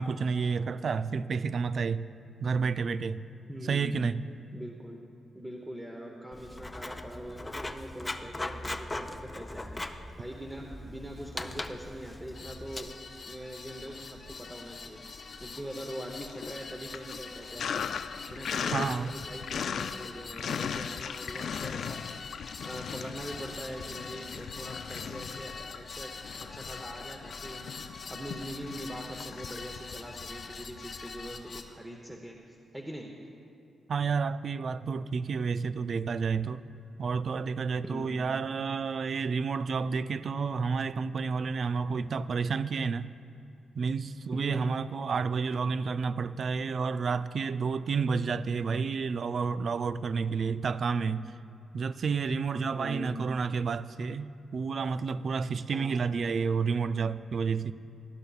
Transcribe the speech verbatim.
कुछ नहीं ये करता, सिर्फ पैसे कमाता है घर बैठे बैठे। सही है कि हम्म, नहीं? बिल्कुल बिल्कुल यार, और काम इतना सारा करो, देखने को लगता है कि यार मेरे को कहाँ से पैसे आते हैं। भाई बिना बिना कुछ काम के पैसे नहीं आते, इतना तो जनरल सबको पता होना चाहिए, क्योंकि अगर वो आदमी खट रहा है तभी कहीं ना कहीं पैसे आते हैं। बिना खटे तो हाँ। भाई कुछ नहीं है मेरे जीवन में। भाई क्या है, हार्डवर्क थोड़ा सा अ, पकड़ना भी पड़ता है कि भाई थोड़ा पैसे ऐसे ऐसे अच्छा खासा आ जाए, ताकि अपनी ज़िंदगी निर्वाह कर सके, बढ़िया से चला सके, किसी भी चीज़ की ज़रूरत हो तो खरीद सके, है कि नहीं? हाँ यार, आपकी बात तो ठीक है वैसे तो देखा जाए तो। और तो और देखा जाए तो हम्म। यार, ये रिमोट जॉब देके तो हमारे कंपनी वाले ने हमको इतना परेशान किया है ना। मीन्स सुबह हम्म। हमारे को आठ बजे लॉग इन करना पड़ता है और रात के दो तीन बज जाते हैं भाई लॉग आउट लॉग आउट करने के लिए, इतना काम है। जब से ये रिमोट जॉब आई ना हम्म। कोरोना के बाद से, पूरा मतलब पूरा सिस्टम ही हाँ। हिला दिया है ये वो रिमोट जॉब की वजह से।